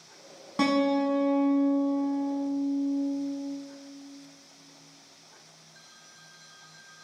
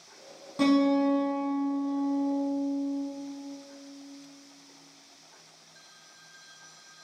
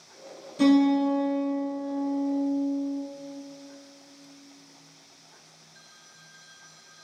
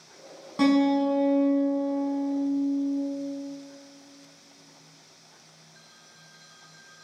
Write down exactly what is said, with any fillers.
(no speech)